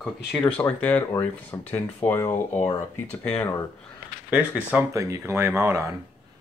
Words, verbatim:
cookie sheet or something like that, or even some tin foil or a pizza pan, or basically something you can lay them out on.